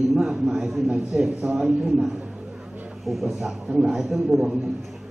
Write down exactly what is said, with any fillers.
มากมายที่มันแทรกซ้อนขึ้นมาอุปสรรคทั้งหลายทั้งปวง